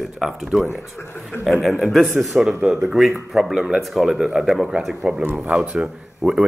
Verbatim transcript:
it after doing it. And, and, and this is sort of the, the Greek problem, let's call it a, a democratic problem of how to...